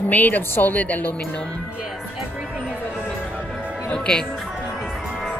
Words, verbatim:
Made of solid aluminum. Yes, everything is aluminum. You okay.